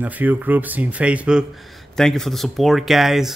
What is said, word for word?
a few groups in Facebook. Thank you for the support, guys.